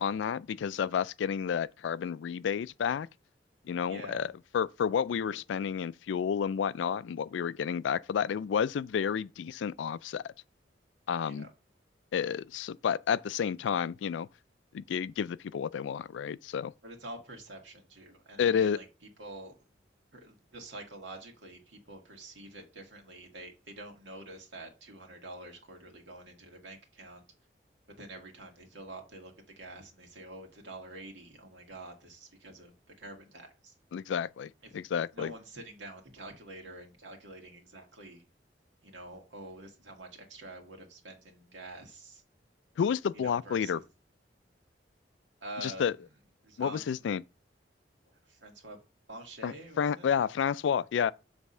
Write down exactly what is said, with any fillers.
on that because of us getting that carbon rebate back. You know, yeah. uh, for, for what we were spending in fuel and whatnot and what we were getting back for that, it was a very decent offset. Um, yeah. is, but at the same time, you know, give, give the people what they want, right? So. But it's all perception too. And it is. Like people, just psychologically, people perceive it differently. They, they don't notice that two hundred dollars quarterly going into their bank account. But then every time they fill up, they look at the gas and they say, "Oh, it's a dollar eighty. Oh my God, this is because of the carbon tax." Exactly. If exactly. No one's sitting down with the calculator and calculating exactly, you know, oh, this is how much extra I would have spent in gas. Who was the block know, leader? Uh, Just the, what was his name? Francois Blanchet. Fran- Fran- yeah, Francois. Yeah.